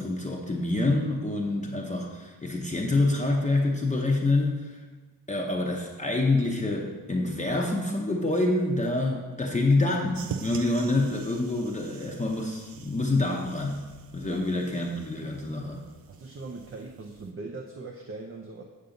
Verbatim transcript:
um zu optimieren und einfach effizientere Tragwerke zu berechnen. Äh, aber das eigentliche Entwerfen von Gebäuden, da, da fehlen die Daten. Irgendwie, ne? Irgendwo, da, erstmal muss, müssen Daten ran. Das ist ja irgendwie der Kern dieser ganzen Sache. Hast du schon mal mit K I versucht, so Bilder zu erstellen und sowas?